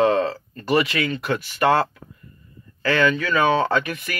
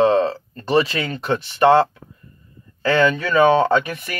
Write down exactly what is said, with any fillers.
uh, glitching could stop. And, you know, I can see